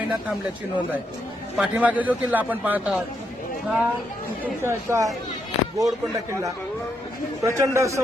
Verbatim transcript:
महिना थांबल्याची नोंद आहे। पाठीमागे जो किल्ला आपण पाहत आहात हा कुतुबशाहीचा गोडकोंडा किल्ला प्रचंड